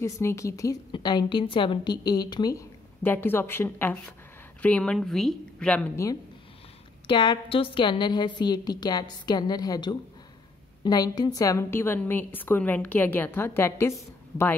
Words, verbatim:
किसने की थी नाइनटीन सेवेंटी एट में, that is option F Raymond we रेमनियन। Cat जो स्कैनर है, सी ए टी कैट स्कैनर है जो नाइनटीन सेवेंटी वन में इसको इन्वेंट किया गया था, दैट इज़ बाय